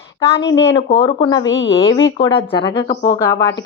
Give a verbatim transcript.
కానీ నేను కోరుకున్నవి ఏవి కూడా జరగకపోగా వాటికి